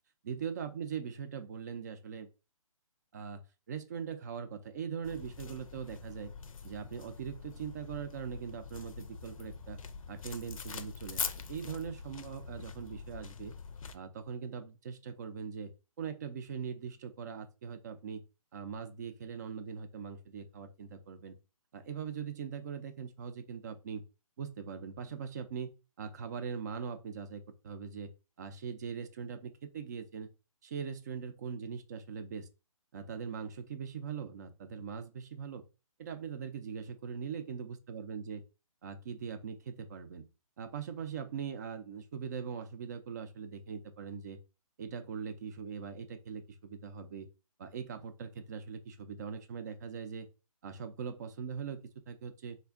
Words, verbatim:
দ্বিতীয়ত আপনি যে বিষয়টা বললেন যে আসলে আ রেস্টুরেন্টে খাওয়ার কথা। এই ধরনের বিষয়গুলোতেও দেখা যায় যে আপনি অতিরিক্ত চিন্তা করার কারণে কিন্তু আপনার মধ্যে বিকল্পের একটা আ টেনডেন্সি কিন্তু চলে আসে। এই ধরনের সম্ভব আ যখন বিষয় আসবে আ তখন কিন্তু আপনি চেষ্টা করবেন যে কোন একটা বিষয় নির্দিষ্ট করা। আজকে হয়তো আপনি আ মাছ দিয়ে খেলেন, অন্যদিন হয়তো মাংস দিয়ে খাওয়ার চিন্তা করবেন। আ এভাবে যদি চিন্তা করে দেখেন সহজে কিন্তু আপনি বুঝতে পারবেন। পাশাপাশি আপনি আ খাবারের মানও আপনি যাচাই করতে হবে যে আ সে যে রেস্টুরেন্টে আপনি খেতে গিয়েছেন, সেই রেস্টুরেন্টের কোন জিনিসটা আসলে বেস্ট। আ তাদের মাংস কি বেশি ভালো? না তাদের মাছ বেশি ভালো? এটা আপনি তাদেরকে জিজ্ঞাসা করে নিলে কিন্তু বুঝতে পারবেন যে আ কি দিয়ে আপনি খেতে পারবেন। আ পাশাপাশি আপনি আ সুবিধা এবং অসুবিধাগুলো আসলে দেখে নিতে পারেন যে এটা করলে কি সুবি বা এটা খেলে কি সুবিধা হবে বা এই কাপড়টার ক্ষেত্রে আসলে কি সুবিধা। অনেক সময় দেখা যায় যে আ সবগুলো পছন্দ হলেও কিছু থাকে হচ্ছে